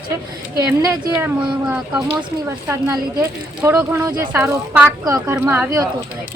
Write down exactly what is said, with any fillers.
છે કે એમને જે કમોસમી વરસાદના લીધે થોડો ઘણો જે સારો પાક ઘરમાં આવ્યો હતો